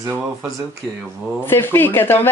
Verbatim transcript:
Eu vou fazer o quê? Eu vou... Você fica também?